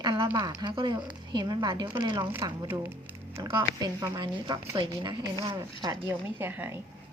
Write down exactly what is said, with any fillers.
อันละบาทฮะก็เลยเห็นมันบาทเดียวก็เลยลองสั่งมาดูมันก็เป็นประมาณนี้ก็สวยดีนะเห็นว่าบาทเดียวไม่เสียหาย